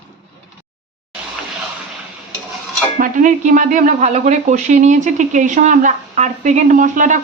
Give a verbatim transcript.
মাটনের কিমা দিয়ে আমরা ভালো করে কষিয়ে নিয়েছি। ঠিক এই সময় আমরা আট সেকেন্ড মশলাটা